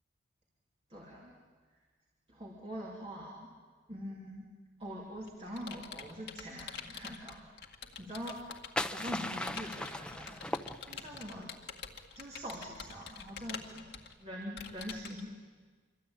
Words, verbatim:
对啊，火锅的话，嗯，哦，我讲到火锅，我是前两天看到，你知道，我不知道你们日本那种，那叫什么，就是寿喜烧，然后就是人人形